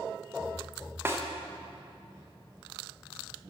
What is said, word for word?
(no speech)